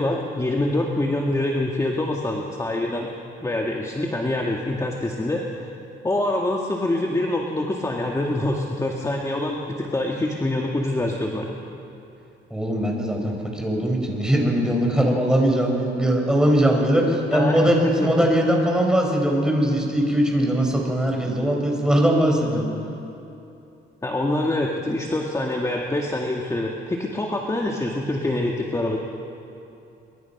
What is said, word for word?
yirmi dört milyon lira gibi fiyat olmasa sahibinden veya değiştirdik hani yerde internet sitesinde o arabanın sıfır yüzü bir nokta dokuz saniye, haberin olsun. dört saniye olan bir tık daha iki üç milyonluk ucuz versiyonlar. Oğlum ben de zaten fakir olduğum için yirmi milyonluk araba alamayacağım, alamayacağım böyle. Ben model model yerden falan bahsediyorum. Dümdüz işte iki üç milyona satılan herkes olan Tesla'lardan bahsediyorum. Yani onların evet üç dört saniye veya beş saniye gibi sürede. Peki TOG hakkında ne düşünüyorsun Türkiye'nin elektrikli araba?